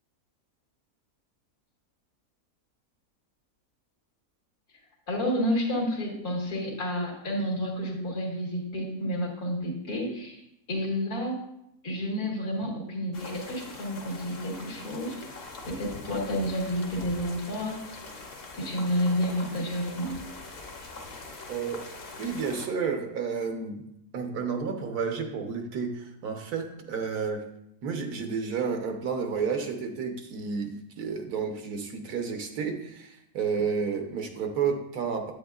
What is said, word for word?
Alors, non, j'étais en train de penser à un endroit que je pourrais visiter pour mes vacances d'été. Et là, je n'ai vraiment aucune idée. Est-ce que tu pourrais me conseiller quelque chose? Peut-être toi, tu as déjà visité des endroits que tu aimerais bien partager avec moi. Euh, oui, bien sûr. euh, un, un endroit pour voyager pour l'été. En fait, euh, moi, j'ai j'ai déjà un, un plan de voyage cet été qui, qui- donc je suis très excité. Euh, mais je pourrais pas t'en